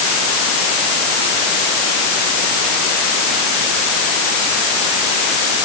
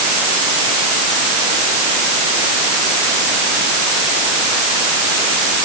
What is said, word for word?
(no speech)